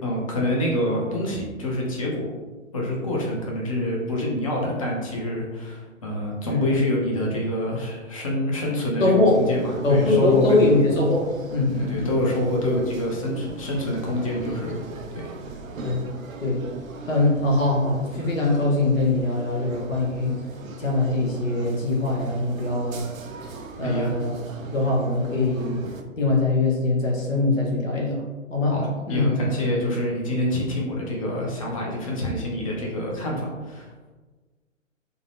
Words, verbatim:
嗯，可能那个东西就是结果或者是过程，可能是不是你要的，但其实，呃，总归是有你的这个生生存的这个空收获，间嘛。对，收获会，都都都有一些收获。嗯对对，都有收获，都有这个生存生存的空间，就是对。对对对，嗯，好好好，非非常高兴跟你聊聊就是关于将来的一些计划呀、目标啊，呃，哎呀，有话我们可以另外再约时间再深入再去聊一聊，好吗？好，也很嗯，感谢，就是你今天倾听我的这个想法，以及分享一些你的这个看法。